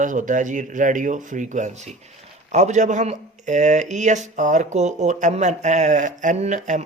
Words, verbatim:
होता है जी radio frequency. अब जब हम ई एस आर को और एम एन एन एम